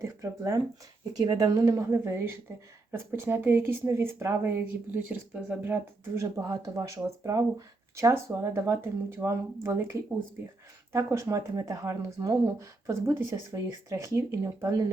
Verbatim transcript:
тих проблем, які ви давно не могли вирішити, розпочнете якісь нові справи, які будуть забирати дуже багато вашого справу, часу, але даватимуть вам великий успіх. Також матимете гарну змогу позбутися своїх страхів і невпевненості